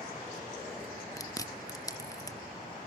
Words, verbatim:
(no speech)